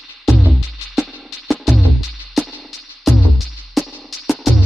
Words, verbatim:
(no speech)